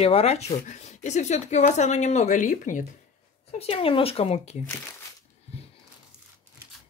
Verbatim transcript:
переворачиваю. Если все-таки у вас оно немного липнет, совсем немножко муки.